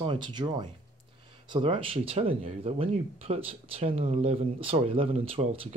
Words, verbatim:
side to dry. So they're actually telling you that when you put ten and eleven, sorry, eleven and twelve together,